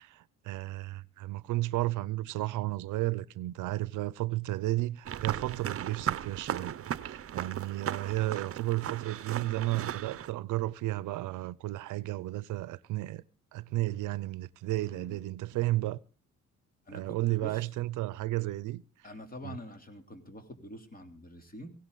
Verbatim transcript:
آه ما كنتش بعرف اعمله بصراحة وانا صغير، لكن انت عارف بقى فترة الاعدادي هي الفترة اللي بيفصل فيها الشباب. يعني آه، هي يعتبر الفترة دي اللي انا بدأت اجرب فيها بقى كل حاجة، وبدأت اتنقل اتنقل يعني من ابتدائي لاعدادي، انت فاهم بقى. انا آه قول كنت لي بقى، بص، عشت انت حاجة زي دي؟ انا طبعا مم. أنا عشان كنت باخد دروس مع المدرسين،